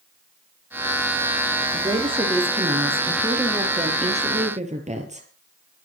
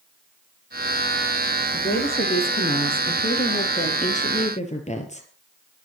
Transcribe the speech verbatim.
The greatest of these canals appear to have been anciently riverbeds.